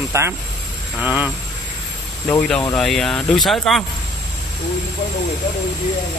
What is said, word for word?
tám à, đuôi đồ rồi đuôi sới có đuôi có đuôi có đuôi kia